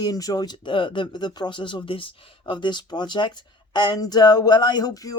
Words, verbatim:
enjoyed uh, the the process of this of this project, and uh, well, I hope you